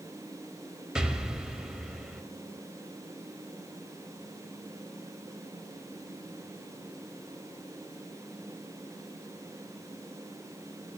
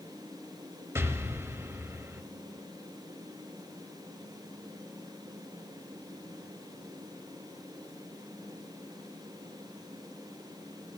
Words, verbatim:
(no speech)